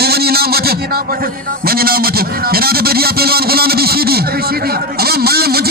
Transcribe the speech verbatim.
money नाम वठे money नाम वठे हिन वटि पहिरीं पहलवान गुलाम नबी शीदी अब मल्ल